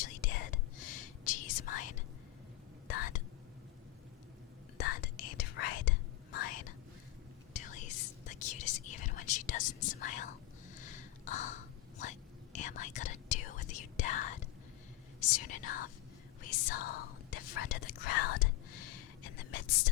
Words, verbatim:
actually did. Jeez, mine. That. That ain't right. Mine. Dooley's the cutest even when she doesn't smile. Oh, what am I gonna do with you, Dad? Soon enough, we saw the front of the crowd. In the midst